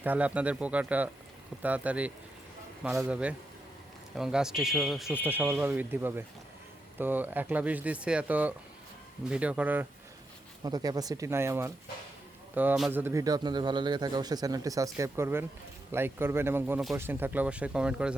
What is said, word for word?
তাহলে আপনাদের পোকাটা খুব তাড়াতাড়ি মারা যাবে এবং গাছটি সুস্থ সবলভাবে বৃদ্ধি পাবে। তো একলা বিষ দিচ্ছি, এত ভিডিও করার মতো ক্যাপাসিটি নাই আমার। তো আমার যদি ভিডিও আপনাদের ভালো লেগে থাকে অবশ্যই চ্যানেলটি সাবস্ক্রাইব করবেন, লাইক করবেন এবং কোনো কোশ্চেন থাকলে অবশ্যই কমেন্ট করে